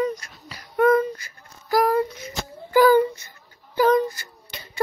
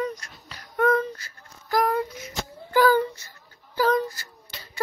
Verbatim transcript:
don't, don't, don't, don't.